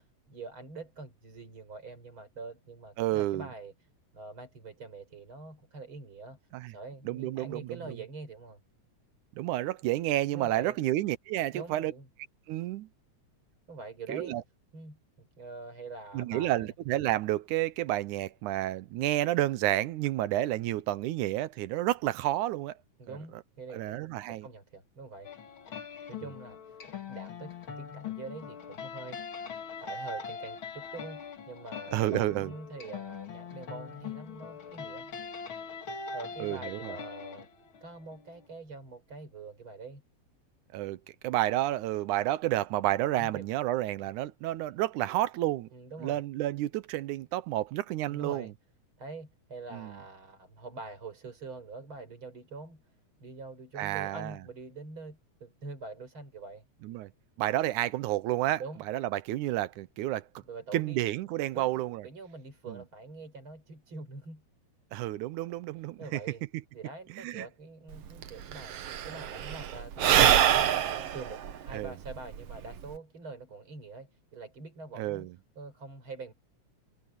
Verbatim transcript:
Giờ anh đếch cần gì nhiều ngoài em, nhưng mà tơ nhưng mà tính ra cái Ừ. bài, ờ, "Mang tiền về cho mẹ" thì nó cũng khá là ý nghĩa. À, Trời ơi, đúng, nghe đúng, đúng, anh nghe đúng, cái đúng, lời đúng. dễ nghe thiệt mà. Đúng rồi, rất dễ nghe nhưng Đúng mà lại rất vậy. là nhiều ý nghĩa nha, chứ không Đúng phải đơn rồi. giản. Ừm. Đúng vậy, kiểu Kiểu đấy, là ừm, ờ, hay là Mình nghĩ là bài có thể làm được cái cái bài nhạc mà nghe nó đơn giản nhưng mà để lại nhiều tầng ý nghĩa thì nó rất là khó luôn á, ờ, Đúng, ờ, cái này gọi là, nó rất là phải hay. công nhận thiệt, đúng vậy. Nói chung là đạt tới cái cảnh giới đấy thì cũng hơi phải hơi căng căng chút chút ấy, nhưng mà nghe Ừ, ừ, ừ. vẫn thì, à, nhạc Diamond hay lắm, nó ý nghĩa. Rồi cái Ừ, bài hiểu gì rồi. mà "Có một cái kéo trong một cái vườn", cái bài đấy. Ừ, cái cái bài đó ừ, bài đó cái đợt mà bài đó ra mình nhớ rõ ràng là nó nó nó rất là hot luôn, Ừm, đúng rồi. lên lên YouTube trending top một rất là nhanh Ừm, đúng vậy. luôn. Đấy, hay Ừm. là một bài hồi xưa xưa hơn nữa, cái bài "Đưa nhau đi trốn", đi nhau đi trốn với anh À. và đi đến nơi được nơi bãi đỗ xanh, kiểu vậy. Đúng rồi, bài đó thì ai cũng thuộc luôn á, Đúng. bài đó là bài, kiểu như là, c kiểu là, cực Về tổ kinh tiên, điển của Đen Vâu đúng, luôn rồi. kiểu như mình đi phượt là Ừm. phải nghe cho nó chill chill nữa. Ừ, đúng, đúng, đúng, đúng, đúng. Như vậy, thì đấy, nói thiệt, cái, ưm, cái kiểu cái bài cái bài ảnh làm ra thì cũng thường một hai ba Ừ. sai bài nhưng mà đa số cái lời nó cũng ý nghĩa ấy, với lại cái beat nó vẫn, Ừ. ơ, không hay bằng